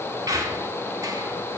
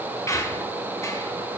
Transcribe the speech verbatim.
(no speech)